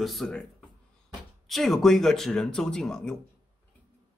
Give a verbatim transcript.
有四个人，这个规格只能邹进往右。